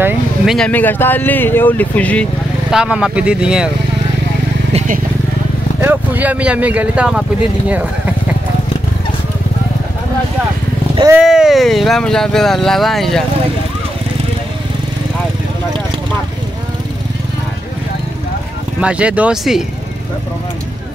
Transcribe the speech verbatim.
Minha amiga está ali, eu lhe fugi. Estava a pedir dinheiro. Eu fugi a minha amiga, ele estava a pedir dinheiro. Ei, vamos já ver a laranja. Mas é doce.